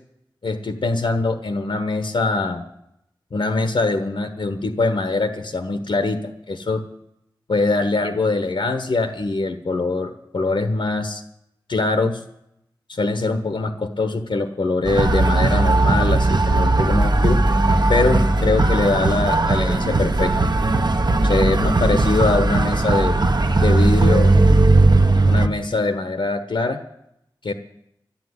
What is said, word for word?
estoy pensando en una mesa, una mesa de, una, de un tipo de madera que sea muy clarita. Eso puede darle algo de elegancia y el color, colores más claros suelen ser un poco más costosos que los colores de madera normal, así como un poco más oscuro, pero creo que le da la, la elegancia perfecta. Se ve más parecido a una mesa de, de vidrio, una mesa de madera clara, que